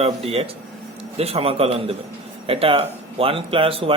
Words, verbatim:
of dx যে সমাকলন দেবে, এটা ওয়ান প্লাস ওয়াই